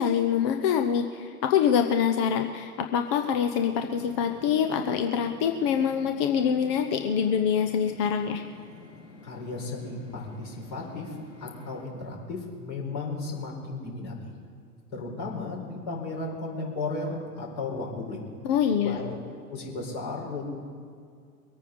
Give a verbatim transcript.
saling memahami. Aku juga penasaran, apakah karya seni partisipatif atau interaktif memang makin diminati di dunia seni sekarang ya? Karya seni partisipatif atau interaktif memang semakin diminati, terutama di pameran kontemporer atau ruang publik. Oh iya. Baik musik besar